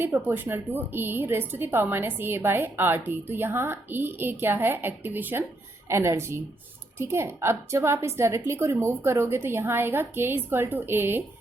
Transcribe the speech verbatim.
Proportional to e raise to the power minus A bye R T. तो यहाँ ई ए क्या है, एक्टिवेशन एनर्जी। ठीक है, अब जब आप इस डायरेक्टली को रिमूव करोगे तो यहाँ आएगा के इज इक्वल टू ए